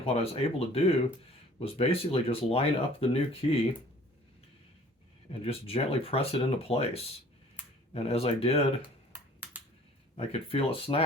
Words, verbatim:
What I was able to do was basically just line up the new key and just gently press it into place. And as I did, I could feel it snap.